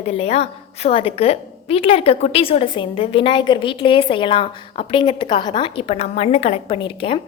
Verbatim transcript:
இல்லையா? ஸோ அதுக்கு வீட்டில் இருக்க குட்டீஸோடு சேர்ந்து விநாயகர் வீட்டிலையே செய்யலாம் அப்படிங்கிறதுக்காக தான் இப்போ நான் மண் கலெக்ட் பண்ணியிருக்கேன்.